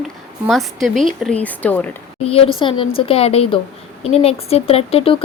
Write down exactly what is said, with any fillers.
must be restored. ഈ ഒരു sentence ഒക്കെ ആഡ് ചെയ്തോ. ഇനി നെക്സ്റ്റ് ത്രെറ്റ് ടു